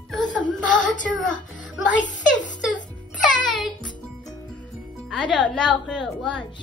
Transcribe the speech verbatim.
You're the murderer. My sister's dead. I don't know who it was.